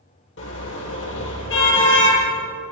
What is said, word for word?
(no speech)